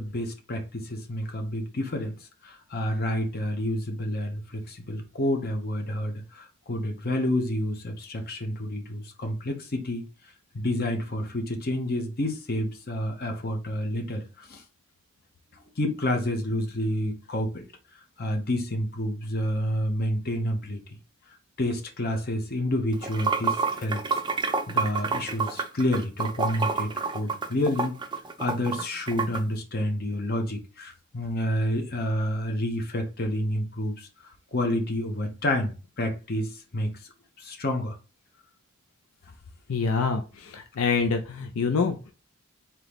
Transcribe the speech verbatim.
Best practices make a big difference. Uh, write uh, reusable and flexible code, avoid hard coded values, use abstraction to reduce complexity, design for future changes. This saves uh, effort uh, later. Keep classes loosely coupled. Uh, this improves uh, maintainability. Test classes individually. This helps the issues clearly. Documented code clearly. Others should understand your logic. Mm, uh, uh, refactoring improves quality over time. Practice makes stronger. Yeah, and you know